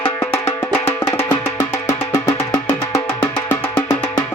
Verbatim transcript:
(no speech)